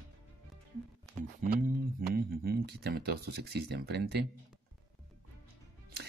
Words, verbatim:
Uh-huh, uh-huh, uh-huh. Quítame todos tus sexys de enfrente.